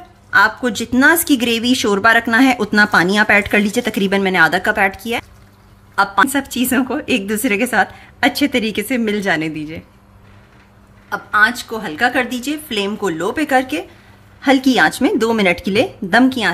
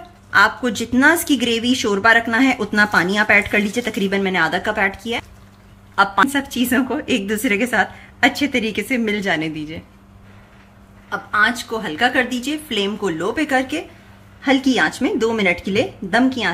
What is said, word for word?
आपको जितना इसकी ग्रेवी शोरबा रखना है उतना पानी आप ऐड कर लीजिए। तकरीबन मैंने आधा कप ऐड किया। अब सब चीजों को एक दूसरे के साथ अच्छे तरीके से मिल जाने दीजिए। अब आंच को हल्का कर दीजिए, फ्लेम को लो पे करके हल्की आंच में दो मिनट के लिए दम की आंच